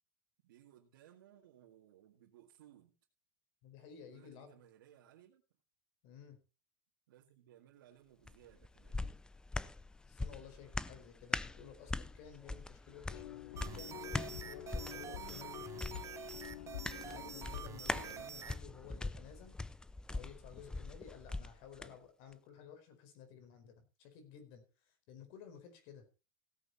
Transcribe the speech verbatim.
بيجوا قدامه وبيبقوا اسود. دي حقيقة يجي دول ليه يلعب. جماهيريه عاليه، امم. لازم بيعملوا عليهم وبزياده كمان. بس انا والله شايف حاجة زي كده، بيقولوا اصلا كان هو تشكيلة عايز لما يبقى عنده هو اللي يتنازل او يدفع جزء من النادي، قال لا انا هحاول العب اعمل كل حاجة وحشة بحيث انها تيجي من عندنا. شاكك جدا، لان كولر ما كانش كده.